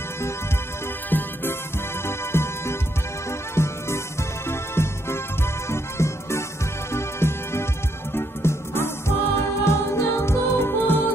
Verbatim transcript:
(no speech)